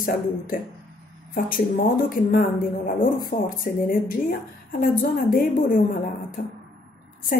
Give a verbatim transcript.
salute. Faccio in modo che mandino la loro forza ed energia alla zona debole o malata.